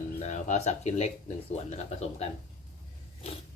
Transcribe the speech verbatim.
มะพร้าวสับชิ้นเล็กหนึ่งส่วนนะครับผสมกัน